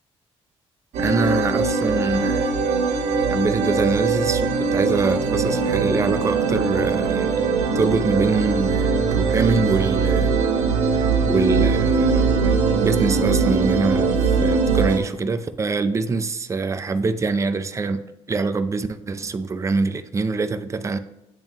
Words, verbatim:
انا اصلا حبيت الداتا اناليسيس، وكنت عايز اتخصص في حاجه ليها علاقه اكتر، آه، تربط ما بين البروجرامينج وال وال والبيزنس اصلا، ان انا في تجاره انجليش وكده. فالبيزنس آه، حبيت يعني ادرس حاجه ليها علاقه بالبيزنس وبروجرامينج الاثنين، ولقيتها في الداتا